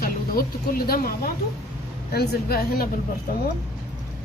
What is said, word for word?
ودوبت كل ده مع بعضه. هنزل بقى هنا بالبرطمان